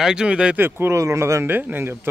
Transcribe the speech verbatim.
Maximum ఇదైతే ఎక్కువ రోజులు ఉండదండి నేను చెప్తాను.